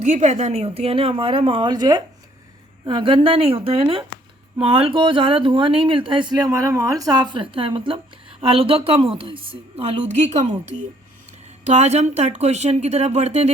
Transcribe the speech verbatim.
गंदगी पैदा नहीं होती, यानी हमारा माहौल जो है गंदा नहीं होता, यानी माहौल को ज़्यादा धुआं नहीं मिलता है, इसलिए हमारा माहौल साफ़ रहता है, मतलब आलूदा कम होता है, इससे आलूदगी कम होती है। तो आज हम थर्ड क्वेश्चन की तरफ बढ़ते हैं।